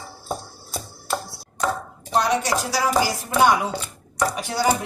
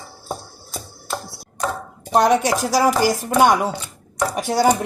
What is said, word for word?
पालक की अच्छी तरह पेस्ट बना लो, अच्छी तरह